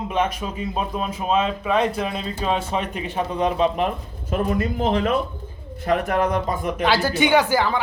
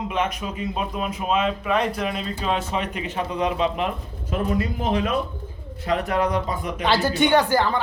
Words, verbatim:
Black shocking বর্তমান সময়ে প্রায় চ্যানেলে বিক্রি হয় ছয় থেকে সাত হাজার বা আপনার সর্বনিম্ন হলেও সাড়ে চার হাজার পাঁচ হাজার টাকা। আচ্ছা ঠিক আছে, আমার